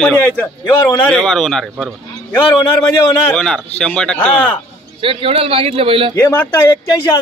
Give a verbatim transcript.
पण यायचं व्यवहार होणार व्यवहार होणार आहे बरोबर व्यवहार होणार म्हणजे होणार होणार शंभर टक्के शेठ केवढ्याला मागितले बैल हे मागता एक्क्याऐंशी